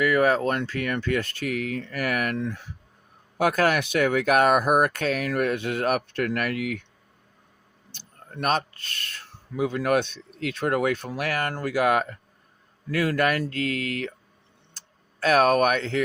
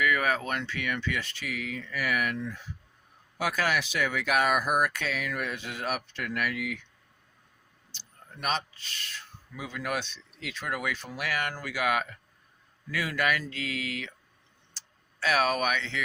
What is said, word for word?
Video at one P M P S T, and what can I say? We got our hurricane, which is up to ninety knots, moving north eastward away from land. We got new ninety L right here.